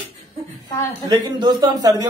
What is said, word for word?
लेकिन दोस्तों हम सर्दियों